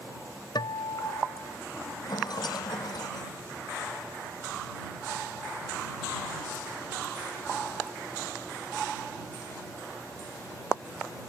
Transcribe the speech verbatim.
(no speech)